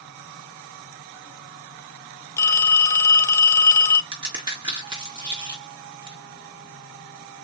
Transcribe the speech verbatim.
(no speech)